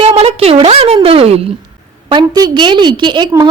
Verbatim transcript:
तेव्हा मला केवढा आनंद होईल. पण ती गेली की एक